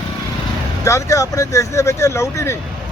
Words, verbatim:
ਜਦ ਕਿ ਆਪਣੇ ਦੇਸ਼ ਦੇ ਵਿੱਚ ਇਹ ਲਾਊਡ ਹੀ ਨਹੀਂ।